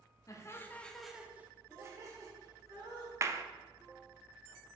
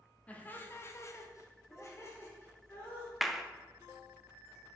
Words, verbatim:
(no speech)